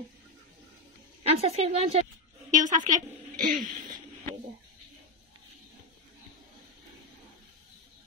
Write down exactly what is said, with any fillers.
Am subscribe kan? Yuk subscribe.